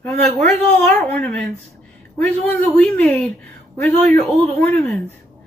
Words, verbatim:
I'm like, where's all our ornaments? Where's the ones that we made? Where's all your old ornaments?